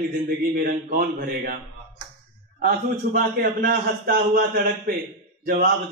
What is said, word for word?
जिंदगी में रंग कौन भरेगा? आंसू छुपा के अपना हंसता हुआ सड़क पे जवाब